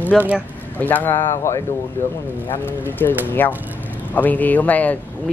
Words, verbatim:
Nướng nhá. Mình đang uh, gọi đồ nướng mà mình ăn đi chơi cùng nhau. Và mình thì hôm nay cũng đi